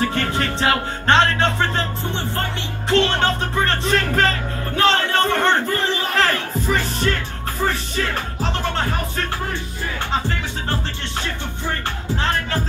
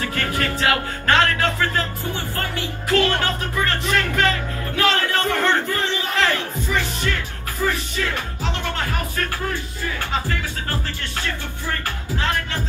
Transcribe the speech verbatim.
to get kicked out. Not enough for them to invite me. Cool enough to bring a chick back, but not enough for her to do it. Hey, free shit, free shit. All around my house is free shit. I'm famous enough to get shit for free. Not enough.